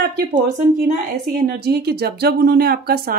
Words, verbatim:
आपके पर्सन की ना ऐसी एनर्जी है कि जब जब उन्होंने आपका साथ